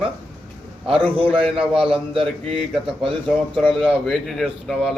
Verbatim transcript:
అర్హులైన వాళ్ళందరికీ గత పది సంవత్సరాలుగా వెయిట్ చేస్తున్న వాళ్ళ